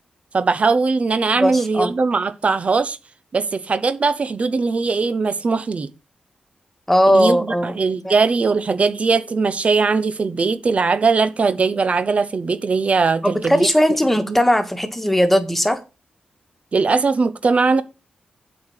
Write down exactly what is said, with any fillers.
فبحاول ان انا اعمل بس اه رياضة ما اقطعهاش، بس في حاجات بقى في حدود اللي هي ايه مسموح لي. اه اليوجا، اه الجري والحاجات ديت ماشية عندي في البيت، العجلة اركب جايبة العجلة في البيت اللي هي او تركب بتخافي بيها. شويه انت من المجتمع في حته الرياضات دي، صح؟ للأسف مجتمعنا